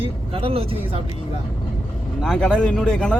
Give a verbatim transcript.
கடலில் வச்சு நீங்கள் சாப்பிட்ருக்கீங்களா? நான் கடலில் என்னுடைய கணவர்